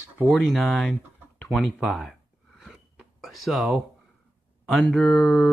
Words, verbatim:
forty-nine twenty-five. So under